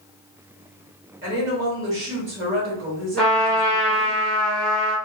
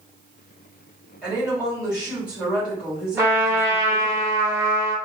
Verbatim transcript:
And in among the shoots heretical, his